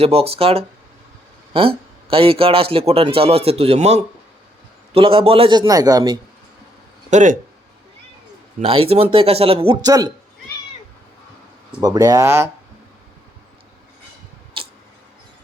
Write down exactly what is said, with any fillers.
ते बॉक्स काढ. हां काही काढ असले कोटाने चालू असते तुझे. मग तुला काय बोलायचंच नाही का आम्ही? अरे नाहीच म्हणतंय कशाला. उठ चल बबड्या.